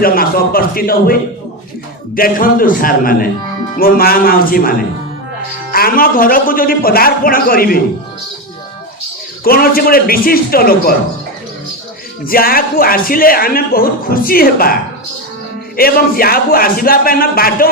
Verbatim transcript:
ମାସ ଉପସ୍ଥିତ ହୁଏ। ଦେଖନ୍ତୁ ସାର୍ ମାନେ, ମୋ ମା ମାଉସୀ ମାନେ, ଆମ ଘରକୁ ଯଦି ପଦାର୍ପଣ କରିବେ କୌଣସି ଗୋଟେ ବିଶିଷ୍ଟ ଲୋକ, ଯାହାକୁ ଆସିଲେ ଆମେ ବହୁତ ଖୁସି ହେବା ଏବଂ ଯାହାକୁ ଆସିବା ପାଇଁ ଆମେ ବାଟ